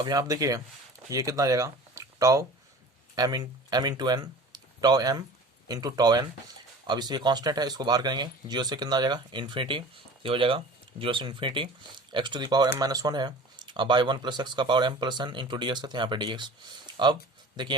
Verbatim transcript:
अब यहाँ पे देखिए ये कितना आ जाएगा, टाउ एम इन M into N, tau M into tau N. अब इसमें कांस्टेंट है, इसको बाहर करेंगे, जीरो से कितना आ जाएगा इन्फिनिटी, ये हो जाएगा जीरो से infinity, x to the power M minus one है, अब बाई वन प्लस एक्स का power M plus N into D x करते हैं यहाँ पे डी एक्स। अब देखिए